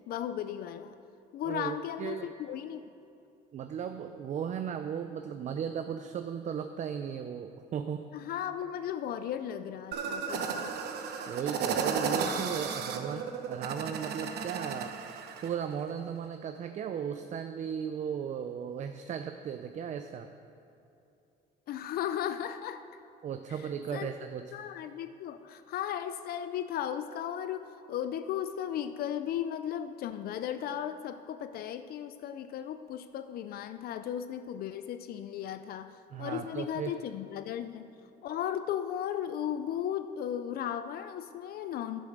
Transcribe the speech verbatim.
बाहुबली वाला, वो और राम के उसके अंदर फिट हो ही नहीं। मतलब वो है ना, वो मतलब मर्यादा पुरुषोत्तम तो लगता ही नहीं है वो। हाँ, वो मतलब वॉरियर लग रहा था थोड़ा। वही तो। और वो तो रावण, रावण मतलब क्या, पूरा मॉडर्न जमाने का था क्या वो? उस टाइम भी वो हेयर स्टाइल रखते थे क्या ऐसा? वो छपरी कट सच। ऐसा कुछ? हाँ देखो, हाँ हेयर स्टाइल भी था उसका, और अ, देखो उसका व्हीकल भी मतलब चमगादड़ था, और सबको पता है कि उसका व्हीकल वो पुष्पक विमान था जो उसने कुबेर से छीन लिया था। और हाँ इसमें तो दिखाते फिर चमगादड़ है। और तो और अ, वो अ, रावण उसमें नॉन